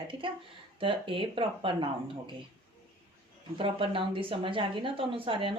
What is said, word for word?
ठीक है। तो ये प्रॉपर नाउन हो गए। प्रॉपर नाउन की समझ आ गई ना तुहानू सारिਆਂ ਨੂੰ।